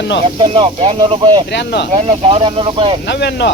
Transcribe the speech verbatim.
एक्क्याण्णव ब्याण्णव रुपये त्र्याण्णव त्र्याण्णव चौऱ्याण्णव रुपये नव्याण्णव